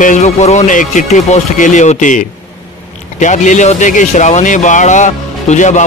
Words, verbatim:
फेसबुकवरून एक चिठ्ठी पोस्ट केली होती. त्यात लिहिले होते की श्रावणी बाळा तुझ्या